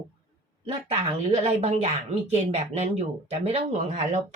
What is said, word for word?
หน้าต่างหรืออะไรบางอย่างมีเกณฑ์แบบนั้นอยู่แต่ไม่ต้องห่วงค่ะเรา